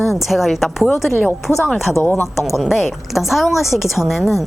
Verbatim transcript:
제가 일단 보여드리려고 포장을 다 넣어놨던 건데 일단 사용하시기 전에는